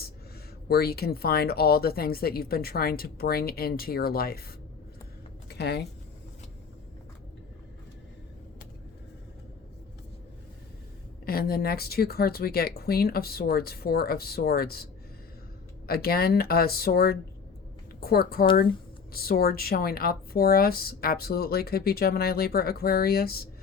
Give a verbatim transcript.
where you can find all the things that you've been trying to bring into your life. Okay? And the next two cards we get, Queen of Swords, Four of Swords. Again, a sword court card, sword showing up for us. Absolutely could be Gemini, Libra, Aquarius.